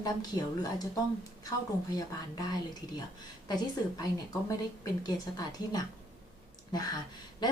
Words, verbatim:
ดำเขียวหรืออาจจะต้องเข้าโรงพยาบาลได้เลยทีเดียวแต่ที่สื่อไปเนี่ยก็ไม่ได้เป็นเกณฑ์ชะตาที่หนักนะคะและ